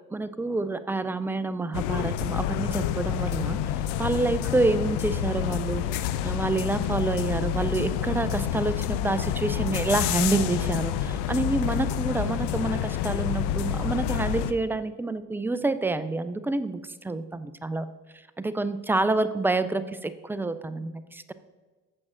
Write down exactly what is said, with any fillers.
మనకు ఆ రామాయణం, మహాభారతం అవన్నీ చెప్పడం వల్ల వాళ్ళ లైఫ్‌లో ఏమేమి చేశారో వాళ్ళు, ఆహ్, వాళ్ళు ఎలా ఫాలో అయ్యారు, వాళ్ళు ఎక్కడ కష్టాలొచ్చినప్పుడు ఆ సిట్యుయేషన్‌ని ఎలా హ్యాండిల్ చేశారు అనేది మనకు కూడా మనకు మన కష్టాలున్నప్పుడు మ మనకు హ్యాండిల్ చేయడానికి మనకు యూజ్ అయితాయండి. అందుకు నేను బుక్స్ చదువుతాను చాలా. అంటే కొన్ చాలా వరకు బయోగ్రఫీస్ ఎక్కువ చదువుతానండి నాకిష్టం.